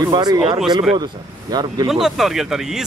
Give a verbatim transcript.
ಈ ಬಾರಿ ಯಾರು ಗೆಲ್ಬಹುದು ಸರ್? ಯಾರು ಗೆಲ್ಬಹುದು? ಗೆಲ್ತಾರೆ. ಈ